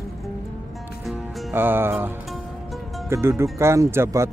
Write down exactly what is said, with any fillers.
uh, kedudukan jabatan